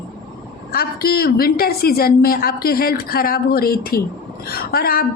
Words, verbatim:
आपकी winter season में आपकी हेल्थ खराब हो रही थी और आप